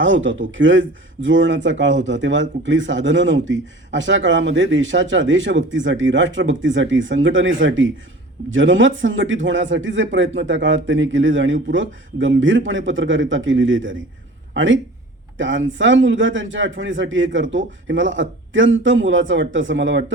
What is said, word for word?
काळ होता तो, खिळे जुळवण्याचा काळ होता, तेव्हा कुठली साधनं नव्हती. अशा काळामध्ये देशाच्या देशभक्तीसाठी, राष्ट्रभक्तीसाठी, संघटनेसाठी, जनमत संघटित होण्यासाठी जे प्रयत्न त्या काळात त्यांनी केले, जाणीवपूर्वक गंभीरपणे पत्रकारिता केलेली आहे त्यांनी. आणि त्यांचा मुलगा त्यांच्या आठवणीसाठी हे करतो, हे मला अत्यंत मोलाचं वाटतं असं मला वाटतं.